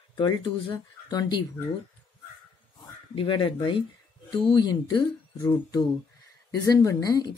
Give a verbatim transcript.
twelve twos are twenty-four divided by two into root two. Listen பண்ணு.